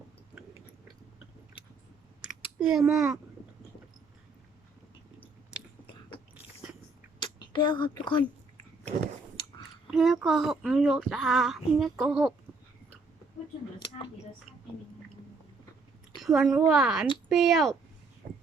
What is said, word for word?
เยอะมากเปรี้ยวครับทุกคนไม่โกหกมันหยดตาไม่โกหกหวานหวานเปรี้ยว